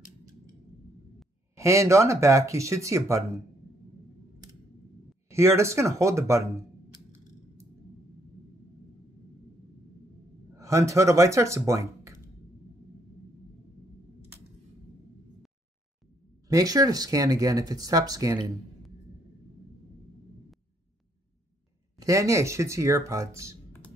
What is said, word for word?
And on the back, you should see a button. You're just going to hold the button until the light starts to blink. Make sure to scan again if it stops scanning. Then yeah, you should see your AirPods.